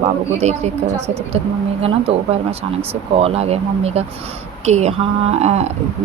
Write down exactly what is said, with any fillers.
बाबू को देख रेख कर रहे थे। तब तक मम्मी का ना दोपहर में अचानक से कॉल आ गया मम्मी का कि हाँ